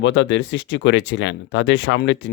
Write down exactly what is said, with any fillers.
বোদ্ধাদের সৃষ্টি করেছিলেন। তাদের সামনে তিনি